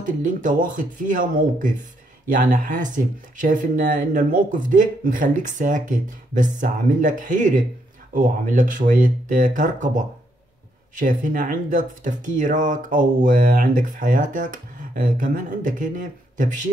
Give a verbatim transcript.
اللي انت واخد فيها موقف. يعني حاسم شايف ان ان الموقف ده مخليك ساكت، بس عامل لك حيرة او عامل لك شوية كركبة. شايف هنا عندك في تفكيرك او عندك في حياتك، كمان عندك هنا تبشير